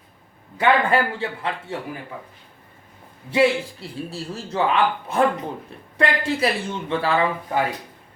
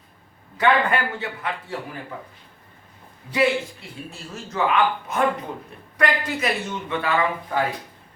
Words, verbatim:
गर्व है मुझे भारतीय होने पर। ये इसकी हिंदी हुई जो आप बहुत बोलते, प्रैक्टिकल यूज बता रहा हूँ सारे।